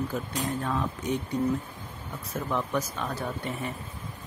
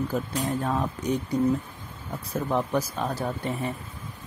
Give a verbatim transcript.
करते हैं, जहां आप एक दिन में अक्सर वापस आ जाते हैं।